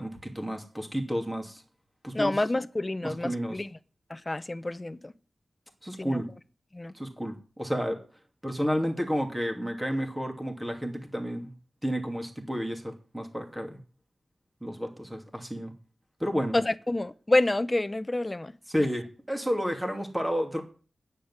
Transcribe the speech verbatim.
un poquito más tosquitos, más... Pues, no, más, más masculinos, masculinos. masculinos. Ajá, cien por ciento. Eso es sí, cool. No, no. Eso es cool. O sea, personalmente como que me cae mejor como que la gente que también tiene como ese tipo de belleza más para acá de los vatos, así, ¿no? Pero bueno. O sea, ¿cómo? Bueno, ok, no hay problema. Sí, eso lo dejaremos para otro